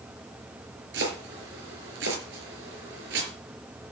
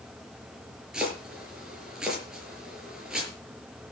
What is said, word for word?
(no speech)